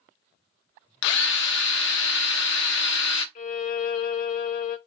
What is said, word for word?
(no speech)